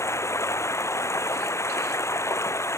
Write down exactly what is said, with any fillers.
(no speech)